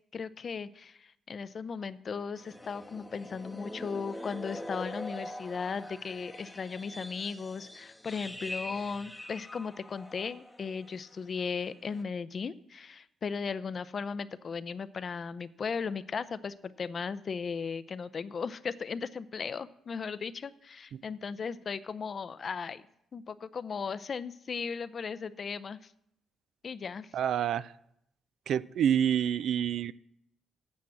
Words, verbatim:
Creo que en estos momentos he estado como pensando mucho cuando estaba en la universidad, de que extraño a mis amigos. Por ejemplo, pues como te conté, eh, yo estudié en Medellín, pero de alguna forma me tocó venirme para mi pueblo, mi casa, pues por temas de que no tengo, que estoy en desempleo, mejor dicho. Entonces estoy como, ay, un poco como sensible por ese tema. Y ya. Ah, ¿qué- y,